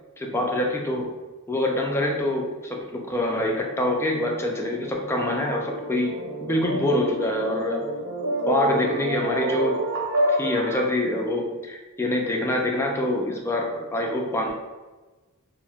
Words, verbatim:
से बात हो जाती, तो वो अगर डन करे तो सब लोग इकट्ठा होके एक बार चल चले, क्योंकि सबका मन है और सब कोई बिल्कुल बोर हो चुका है। और बाघ देखने की हमारी जो थी हमेशा थी वो ये नहीं देखना है देखना है, तो इस बार आई होप